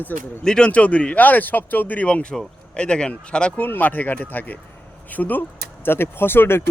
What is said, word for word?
লিটন চৌধুরী, আরে সব চৌধুরী বংশ। এই দেখেন সারাক্ষণ মাঠে ঘাটে থাকে শুধু যাতে ফসলটা একটু